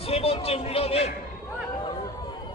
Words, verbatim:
세 번째 훈련은